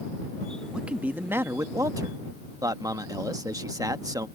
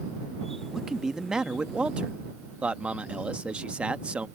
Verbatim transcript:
What can be the matter with Walter? Thought Mama Ellis as she sat so